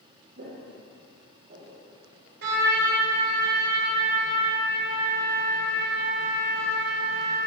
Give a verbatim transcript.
(no speech)